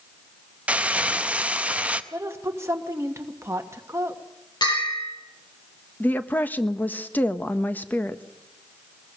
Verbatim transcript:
Let us put something into the pot to cook. The oppression was still on my spirit.